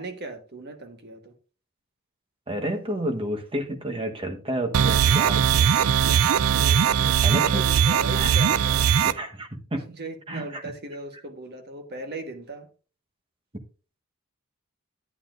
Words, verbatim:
मैंने क्या, तूने तंग किया था। अरे तो दोस्ती में तो यार चलता है उतना प्यार। है ना भाई क्या, जो इतना उल्टा सीधा उसको बोला था, वो पहला ही दिन था।